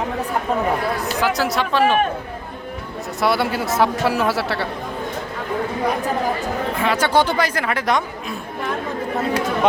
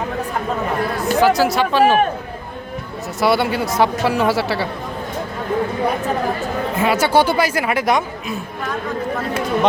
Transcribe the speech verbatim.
চাচ্ছেন ছাপ্পান্ন, আচ্ছা চাওয়া দাম কিন্তু ছাপ্পান্ন হাজার টাকা। আচ্ছা কত পাইছেন হাটের দাম?